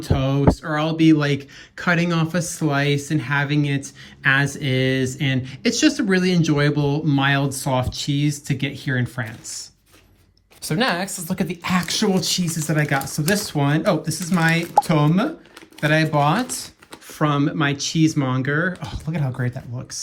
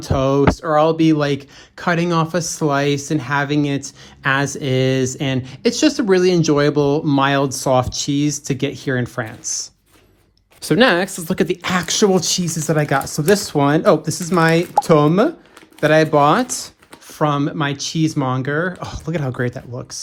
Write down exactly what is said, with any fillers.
toast, or I'll be like cutting off a slice and having it as is. And it's just a really enjoyable, mild, soft cheese to get here in France. So next, let's look at the actual cheeses that I got. So this one, oh, this is my tome that I bought from my cheesemonger. Oh, look at how great that looks.